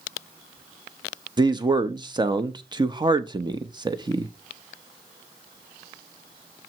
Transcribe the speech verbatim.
"These words sound too hard to me," said he.